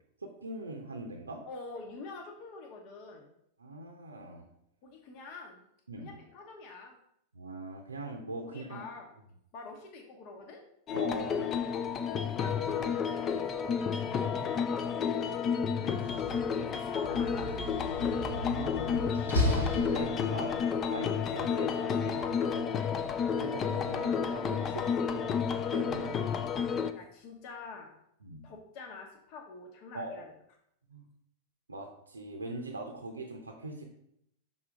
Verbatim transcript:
쇼핑하는 데인가? 어, 유명한 쇼핑몰이거든. 아, 거기 그냥 그냥 음. 백화점이야. 아, 그냥 뭐 거기 그냥... 막, 막 러쉬도 있고 그러거든? 덥잖아, 습하고 장난 아니라니까. 맞지. 왠지 나도 거기에 좀 박혀있을